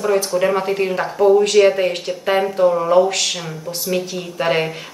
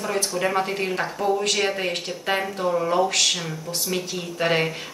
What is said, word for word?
seborrhoickou dermatitidu, tak použijete ještě tento lotion po smytí tady